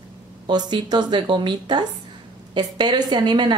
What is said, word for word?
ositos de gomitas. Espero y se animen a